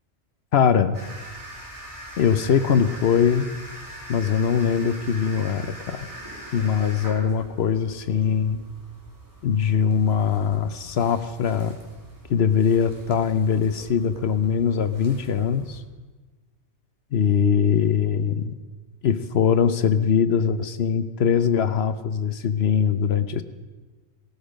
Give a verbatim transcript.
Cara, eu sei quando foi, mas eu não lembro que vinho era, cara. Mas era uma coisa assim de uma safra que deveria estar envelhecida pelo menos há vinte anos e, e foram servidas assim três garrafas desse vinho durante